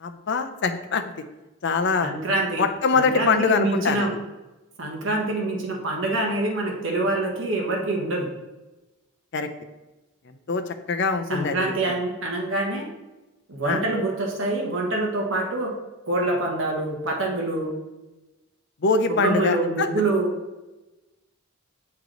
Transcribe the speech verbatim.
అబ్బా! సంక్రాంతి. చాలా సంక్రాంతి. మొట్టమొదటి పండుగ సంక్రాంతిని మించిన అనుకుంటానది. సంక్రాంతిని మించిన పండుగ అనేది మన తెలుగు వాళ్ళకి ఎవరికీ ఉండదు. కరెక్ట్. ఎంతో చక్కగా ఉంటుందది. సంక్రాంతి అన్ అనంగానే ఆ! వంటలు గుర్తొస్తాయి. వంటలతో పాటు కోడ్ల పందాలు, పతంగులు, భోగి పండుగ. కుటుంబంలో ముగ్గులు